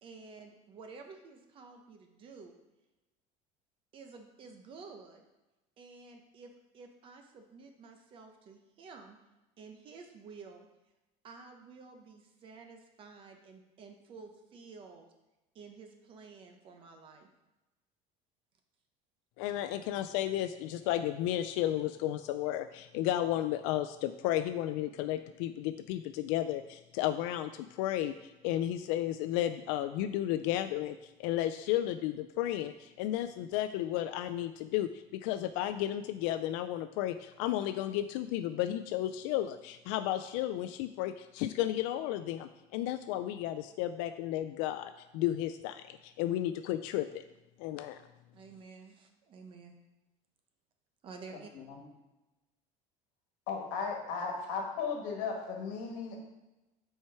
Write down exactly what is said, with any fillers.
and whatever he's called me to do is a, is good. And if if I submit myself to him and his will, I will be satisfied and, and fulfilled in his plan for my life. Amen. And can I say this? Just like if me and Sheila was going somewhere and God wanted us to pray, he wanted me to collect the people, get the people together to, around to pray. And he says, let uh, you do the gathering and let Sheila do the praying. And that's exactly what I need to do. Because if I get them together and I want to pray, I'm only going to get two people. But he chose Sheila. How about Sheila? When she prays, she's going to get all of them. And that's why we got to step back and let God do his thing. And we need to quit tripping. Amen. Amen. Amen. Are there any? Oh, I, I, I pulled it up, the meaning